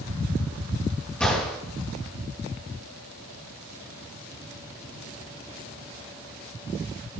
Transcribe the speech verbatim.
(no speech)